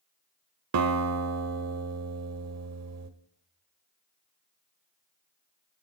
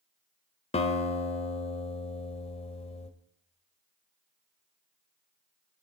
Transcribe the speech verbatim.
(no speech)